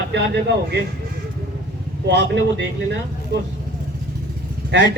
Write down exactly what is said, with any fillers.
चार जगह होंगे तो आपने वो देख लेना। तो